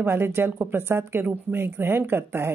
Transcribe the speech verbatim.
वाले जल को प्रसाद के रूप में ग्रहण करता है।